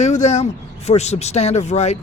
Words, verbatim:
Sue them for substantive right